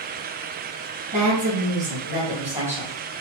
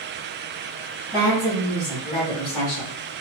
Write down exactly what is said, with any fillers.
Bands of music led the procession.